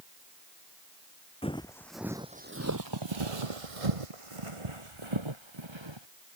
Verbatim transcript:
(no speech)